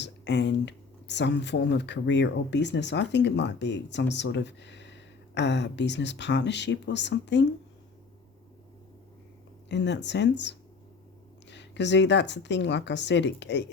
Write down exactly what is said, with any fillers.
and some form of career or business. I think it might be some sort of uh, business partnership or something in that sense. Because that's the thing, like I said, it, it,